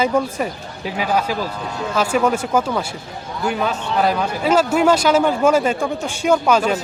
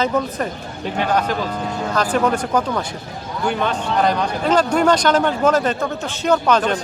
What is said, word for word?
তাই বলছে প্রেগনেন্ট আছে বলছে আছে বলেছে কত মাসের দুই মাস আড়াই মাস এগুলা দুই মাস আড়াই মাস বলে দেয় তবে তো শিওর পাওয়া যায় না